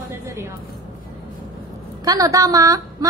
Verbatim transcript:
在这里哦，看得到吗？妈。